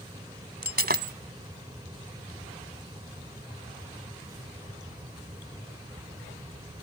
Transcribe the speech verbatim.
(no speech)